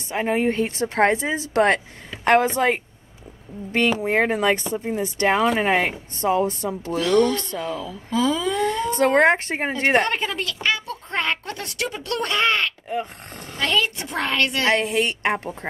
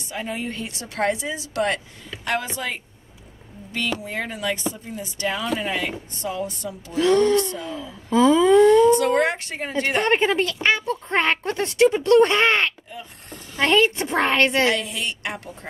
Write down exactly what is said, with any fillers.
I know you hate surprises, but I was like being weird and like slipping this down and I saw some blue, so oh, so we're actually gonna do that. It's probably gonna be apple crack with a stupid blue hat. Ugh. I hate surprises. I hate apple crack.